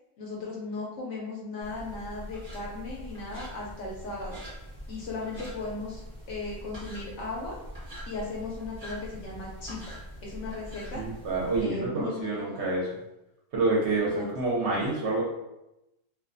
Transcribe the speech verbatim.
nosotros no comemos nada, nada de carne ni nada hasta el sábado y solamente podemos eh, consumir agua y hacemos una cosa que se llama chipa. Es una receta. Chipa. Oye, yo no he eh, muy conocido nunca eso. ¿Pero de qué? O sea, como maíz o algo.